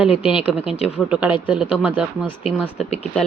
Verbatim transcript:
चालू होते एकमेकांचे फोटो काढायचं चाललं तर मजाक मस्ती मस्तपैकी चालू